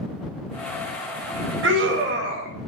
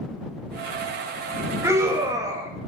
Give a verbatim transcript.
(no speech)